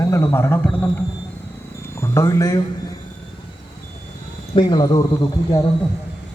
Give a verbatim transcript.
ഞങ്ങൾ മരണപ്പെടുന്നുണ്ട്, ഉണ്ടോ ഇല്ലയോ? നിങ്ങളതോർത്ത് ദുഃഖിക്കാറുണ്ടോ?